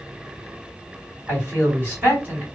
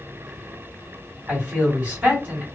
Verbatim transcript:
I feel respect and